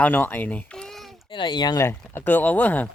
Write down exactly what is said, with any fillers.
เอาเนาะไอ้นี่นี่อะไรยังเลยเอาเกือบเอาเว้ยฮะ